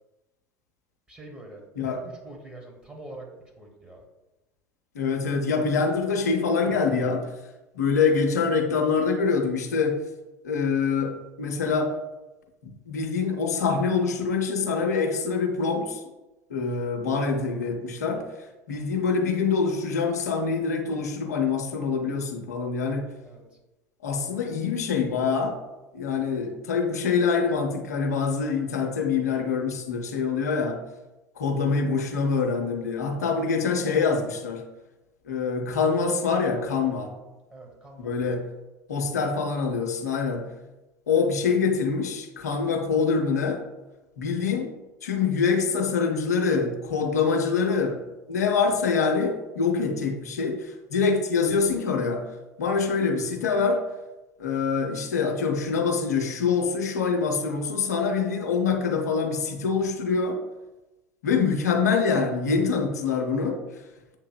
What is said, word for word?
Şey böyle. Ya Üç boyutlu gerçekten. Tam olarak üç boyutlu ya. evet evet, ya Blender'da şey falan geldi ya. Böyle geçen reklamlarda görüyordum işte, e, mesela bildiğin o sahne oluşturmak için sana bir ekstra bir prompt e, var entegre etmişler. Bildiğin böyle bir günde oluşturacağım bir sahneyi direkt oluşturup animasyon alabiliyorsun falan. Yani Evet. aslında iyi bir şey bayağı. Yani tabii bu şeyle aynı mantık. Hani bazı internette meme'ler görmüşsündür. Şey oluyor ya. Kodlamayı boşuna mı öğrendim diye. Hatta bunu geçen şeye yazmışlar. Ee, Canvas var ya, Canva. Evet. Canva. Böyle poster falan alıyorsun aynen. O bir şey getirmiş. Canva Coder mı ne? Bildiğin tüm U X tasarımcıları, kodlamacıları ne varsa yani yok edecek bir şey. Direkt yazıyorsun ki oraya. Bana şöyle bir site ver. Ee, işte atıyorum şuna basınca şu olsun, şu animasyon olsun. Sana bildiğin on dakikada falan bir site oluşturuyor. Ve mükemmel yani. Yeni tanıttılar bunu.